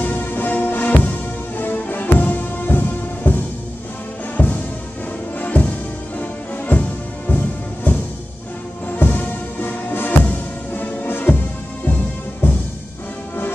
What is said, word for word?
(no speech)